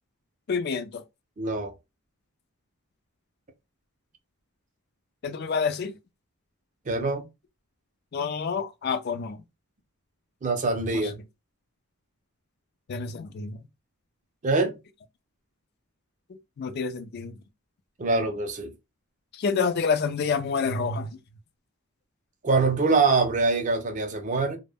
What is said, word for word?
Pimiento. No. ¿Qué tú me ibas a decir? ¿Que no? No, no, no. Ah, pues no. Una No sandía. sé. Tiene sentido. ¿Eh? No tiene sentido. Claro que sí. ¿Quién te dice que la sandía muere roja? Cuando tú la abres, ahí que la sandía se muere.